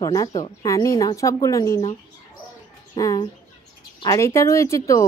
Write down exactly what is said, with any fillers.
শোনা তো, হ্যাঁ নিয়ে নাও, সবগুলো নিয়ে নাও। হ্যাঁ আর এটা রয়েছে তো